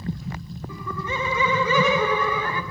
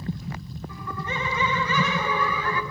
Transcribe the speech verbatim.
(no speech)